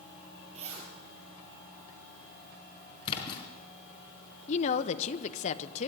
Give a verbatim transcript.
You know that you've accepted two